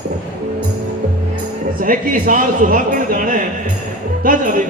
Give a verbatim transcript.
सहकी साल सुहागण जाने तज अभी